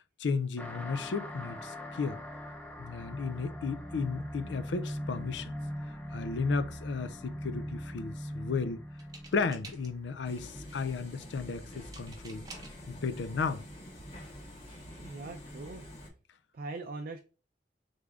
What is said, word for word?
Changing ownership needs care, and in, in, in it affects permissions. Uh, Linux uh, security feels well planned. In I, s- I understand access control better now. Yeah, true. File owner